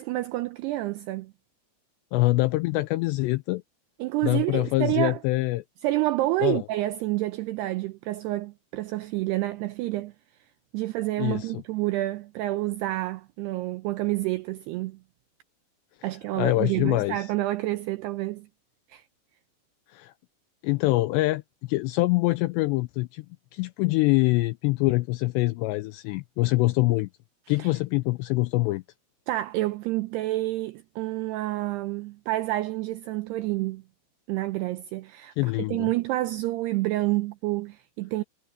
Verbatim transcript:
mas quando criança. Aham, dá pra pintar camiseta, dá pra Inclusive, fazer seria, até. seria uma boa Ah, ideia, assim, de atividade para sua, para sua filha, né? Na filha, de fazer uma isso. pintura para ela usar numa camiseta, assim. Acho que Ah, ela eu acho iria gostar demais. quando ela crescer, talvez. Então, é, que- só uma última pergunta. Que, que tipo de pintura que você fez mais, assim, que você gostou muito? O que que você pintou que você gostou muito? Tá, eu pintei uma paisagem de Santorini, na Grécia, Que porque tem lindo. muito azul e branco, e tem